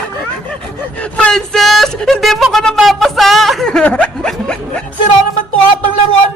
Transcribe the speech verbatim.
Princess! Hindi mo ka na mapasa! Sira naman to atang laruan